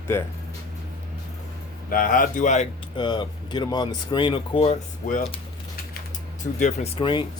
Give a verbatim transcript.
there. Now, how do I uh, get them on the screen, of course? Well, two different screens.